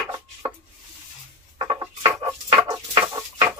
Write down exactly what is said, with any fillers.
(no speech)